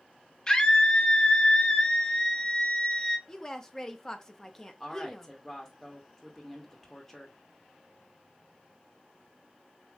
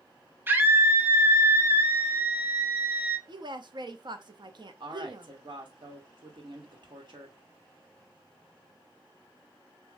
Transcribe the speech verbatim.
You asked Reddy Fox if I can't. All right, said Ross, though, flipping him to the torture.